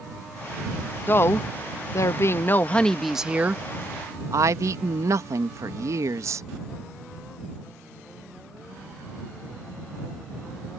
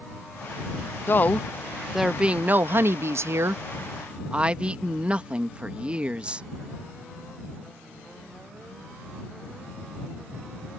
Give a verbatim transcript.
So, there being no honeybees here, I've eaten nothing for years.